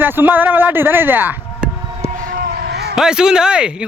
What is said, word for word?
சும்மா தானே விளையாட்டு தானே இது. ஓய் சுகுந்து ஓய்